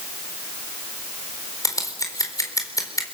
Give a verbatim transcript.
(no speech)